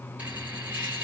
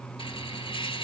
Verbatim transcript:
(no speech)